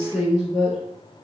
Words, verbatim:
things, but